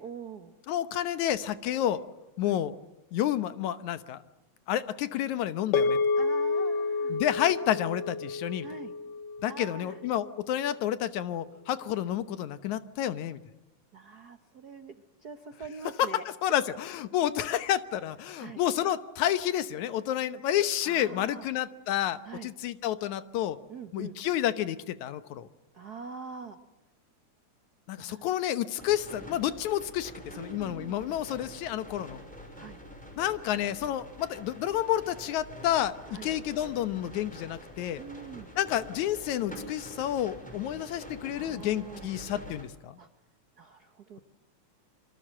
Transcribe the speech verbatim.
おお。あのお金で酒をもう酔うまま、なんですか、あれ明け暮れるまで飲んだよねと。で入ったじゃん俺たち一緒にみたいな。はい。だけどね、今大人になった俺たちはもう吐くほど飲むことなくなったよねみたいな。ああ、それめっちゃ刺さりますね。そうなんですよ。もう大人になったら、はい、もうその対比ですよね。大人に、まあ、一種丸くなった、はい、落ち着いた大人と、うんうん、もう勢いだけで生きてたあの頃。ああ。なんかそこのね美しさ、まあどっちも美しくて、その今のも今もそうですし、あの頃の。はい、なんかね、そのまたドラゴンボールとは違ったイケイケどんどんの元気じゃなくて。はい、なんか人生の美しさを思い出させてくれる元気さっていうんですか。なるほど。